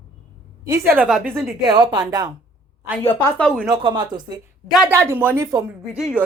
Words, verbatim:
Instead of abusing the girl up and down, and your pastor will not come out to say, gather the money from within your